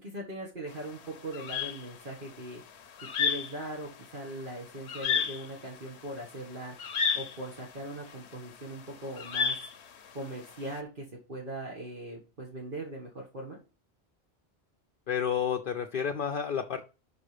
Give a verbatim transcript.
Quizá tengas que dejar un poco de lado el mensaje que, que quieres dar, o quizá la esencia de, de una canción por hacerla o por sacar una composición un poco más comercial que se pueda eh, pues vender de mejor forma. Pero te refieres más a la parte